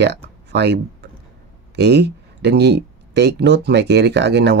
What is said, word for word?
yeah five. Okay, then you take note may carry ka again ng